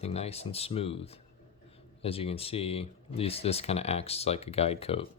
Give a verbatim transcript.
Nice and smooth. As you can see, these this kind of acts like a guide coat.